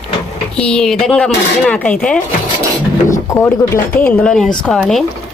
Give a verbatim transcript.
ఈ విధంగా మధ్య నాకైతే కోడిగుడ్లు అయితే ఇందులో వేసుకోవాలి.